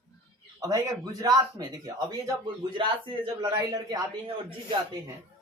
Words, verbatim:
अब है गुजरात में देखिए, अब ये जब गुजरात से जब लड़ाई लड़के आते हैं और जीत जाते हैं